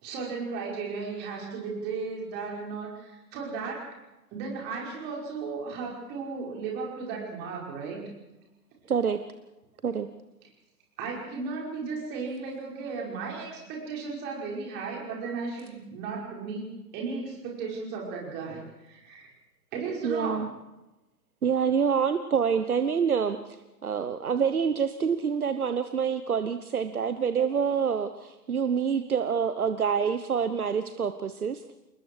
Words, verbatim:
certain criteria, he has to be this, that, and all. For that, then I should also have to live up to that mark, right? Correct. Correct. I cannot be just saying like, okay, my expectations are very high, but then I should not meet any expectations of that guy. It is Yeah. wrong. Yeah, you're on point. I mean, um, uh, a very interesting thing that one of my colleagues said that whenever you meet a, a guy for marriage purposes,